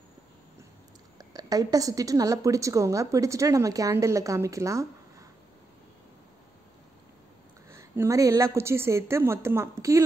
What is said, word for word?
லைட்டாக சுற்றிட்டு நல்லா பிடிச்சிக்கோங்க. பிடிச்சிட்டு நம்ம கேண்டிலில் காமிக்கலாம். இந்த மாதிரி எல்லா குச்சியும் சேர்த்து மொத்தமாக கீழே